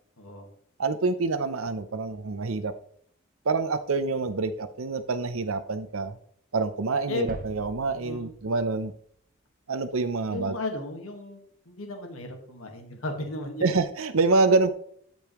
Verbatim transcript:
Oo. Ano po yung pinakamaano, parang mahirap, parang after niyo mag-break up, yun na parang nahirapan ka, parang kumain, Eh nahirapan ka kumain, hmm. gumanon? Ano po yung mga Yung bag ano, yung hindi naman mahirap kumain, grabe naman yun. May mga gano'n